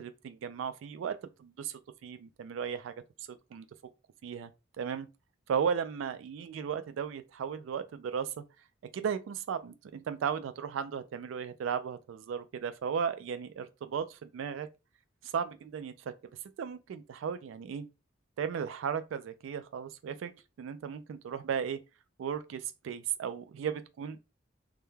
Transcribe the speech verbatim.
اللي بتتجمعوا فيه، وقت بتتبسطوا فيه، بتعملوا أي حاجة تبسطكم تفكوا فيها، تمام؟ فهو لمّا ييجي الوقت ده ويتحول لوقت دراسة، أكيد هيكون صعب، أنت أنت متعود هتروح عنده هتعملوا إيه، هتلعبوا، هتهزروا كده، فهو يعني ارتباط في دماغك صعب جدًا يتفك. بس أنت ممكن تحاول يعني إيه، تعمل حركة ذكية خالص، وهي فكرة إن أنت ممكن تروح بقى إيه work space، أو هي بتكون